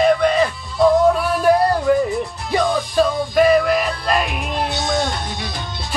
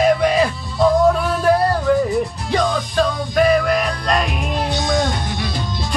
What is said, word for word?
Very ordinary, you're so very lame.